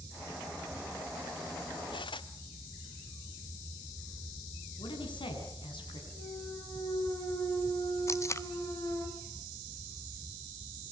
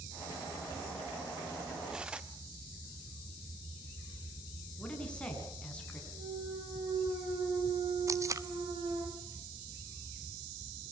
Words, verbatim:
What did he say? Asked Cricket.